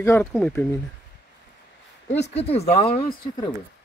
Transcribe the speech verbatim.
Gard, cum e pe mine? Îți cât îți da, îți ce trebuie.